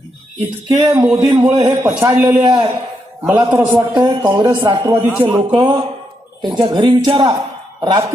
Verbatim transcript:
इतके मोदींमुळे हे पछाडलेले आहेत. मला तर असं वाटतंय काँग्रेस राष्ट्रवादीचे लोक त्यांच्या घरी विचारा, रात्री